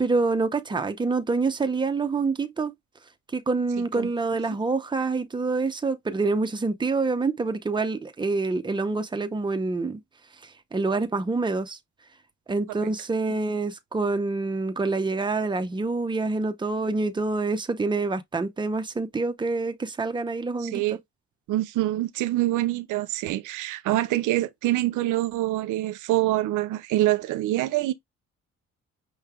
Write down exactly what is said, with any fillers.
pero no cachaba que en otoño salían los honguitos, que Sí, con, pues. con lo de las hojas y todo eso, pero tiene mucho sentido, obviamente, porque igual el, el hongo sale como en, en lugares más húmedos. Correcto. Entonces, con, con la llegada de las lluvias en otoño y todo eso, tiene bastante más sentido que, que salgan ahí los honguitos. Sí, ujú, sí, es muy bonito, sí. Aparte que tienen colores, formas. El otro día leí